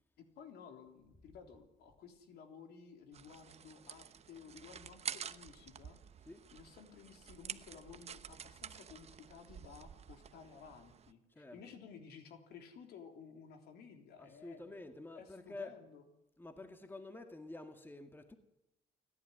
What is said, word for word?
E poi no, lo- ti ripeto, ho questi lavori riguardo arte o riguardo anche la musica, Sì? li ho sempre visti comunque lavori abbastanza complicati da portare avanti. Invece tu Certo. mi dici, ci ho cresciuto u- una famiglia, è, Assolutamente, ma è perché, stupendo. ma perché secondo me tendiamo sempre, tu